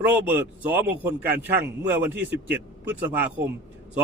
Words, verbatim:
โรเบิร์ต ส.มงคลการช่างเมื่อวันที่สิบเจ็ดพฤษภาคม